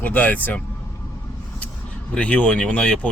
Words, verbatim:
складається в регіоні, вона є